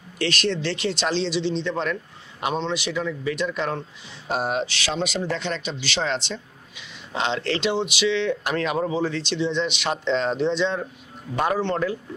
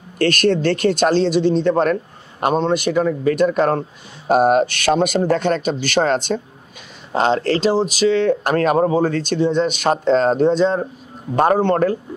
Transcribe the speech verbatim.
এসে দেখে চালিয়ে যদি নিতে পারেন আমার মনে হয় সেটা অনেক বেটার, কারণ সামনাসামনি দেখার একটা বিষয় আছে। আর এইটা হচ্ছে আমি আবারও বলে দিচ্ছি দুই হাজার সাত দুই হাজার বারোর মডেল।